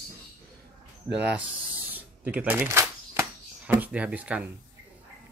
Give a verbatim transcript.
The last dikit lagi harus dihabiskan.